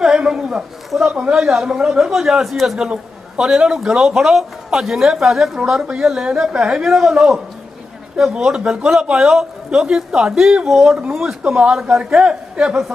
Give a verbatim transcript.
पैसे मंगूगा वह पंद्रह हज़ार मंगना बिल्कुल जायज़ सी इस गलों और इन्हों गलों फड़ो और जिन्हें पैसे करोड़ों रुपये लेने पैसे भी इन्हों को लो तो वोट बिल्कुल ना पाओ क्योंकि तुहाडी वोट नूं इस्तेमाल करके ये फिर